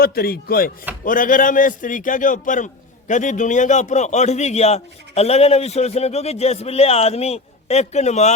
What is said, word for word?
वो तरीका है। और अगर हम इस तरीका के ऊपर कभी दुनिया का ऊपर उठ भी गया, अल्लाह के नबी सल्लल्लाहु अलैहि वसल्लम, क्योंकि जिस वेले आदमी एक नमाज